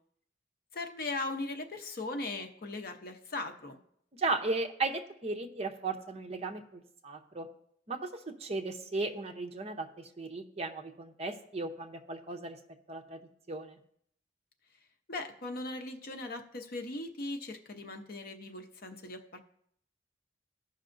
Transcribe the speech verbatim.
Serve a unire le persone e collegarle al sacro. Già, e hai detto che i riti rafforzano il legame col sacro, ma cosa succede se una religione adatta i suoi riti a nuovi contesti o cambia qualcosa rispetto alla tradizione? Beh, quando una religione adatta i suoi riti, cerca di mantenere vivo il senso di appartenenza